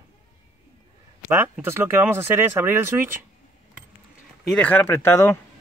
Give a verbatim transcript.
¿Va? Entonces lo que vamos a hacer es abrir el switch y dejar apretado